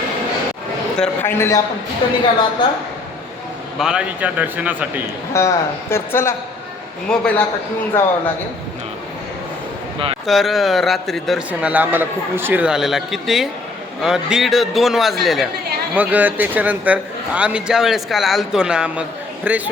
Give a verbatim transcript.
तर फायनली आपण कुठं निघालो आता? बालाजीच्या दर्शनासाठी. हां, तर चला मोबाईल आता ठेवून जावं लागेल. तर रात्री दर्शनाला आम्हाला खूप उशीर झालेला, किती दीड दोन वाजलेल्या. मग त्याच्यानंतर आम्ही ज्या वेळेस काल आलतो ना, मग फ्रेश